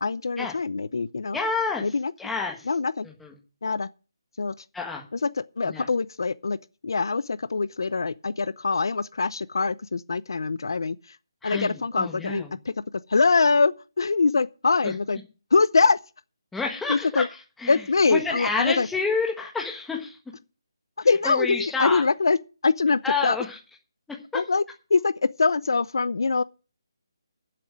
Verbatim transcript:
I enjoyed our Yeah. time. Maybe, you know, maybe Yes, next No, yes. nothing. Mhm. Nada. Zilch. Uh-uh. It was like a a No. couple weeks late like, yeah, I would say a couple weeks later, I I get a call. I almost crashed the car 'cause it was nighttime, I'm driving, and I get a phone call. Oh, He's like, and I I no. pick up, he goes, "Hello?" He's like, "Hi." I'm like, "Who's this?" He's just like, "It's me." With an I'm li I was like attitude? I Or know, were 'cause you he I didn't shocked? recognize I shouldn't have picked up. Oh. I'm like he's like, "It's so and so from, you know"